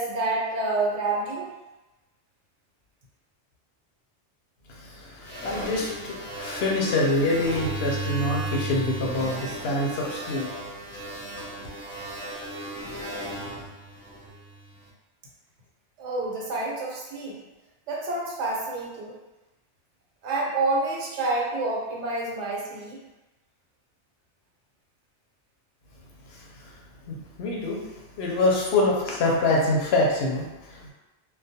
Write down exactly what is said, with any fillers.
that uh, grabbed you? I just finished a really interesting non-fiction book about the science of sleep. Oh, the science of sleep. That sounds fascinating. I'm always trying to optimize my sleep. Me too. It was full of surprising facts, you know.